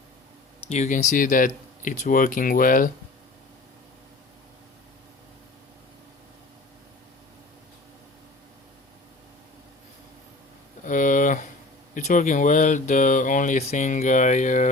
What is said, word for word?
You can see that it's working well. Uh, it's working well. The only thing I uh,